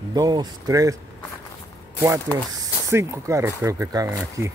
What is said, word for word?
dos, tres, cuatro, cinco carros creo que caben aquí.